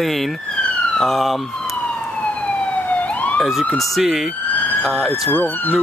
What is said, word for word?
Um, as you can see, uh, it's real new.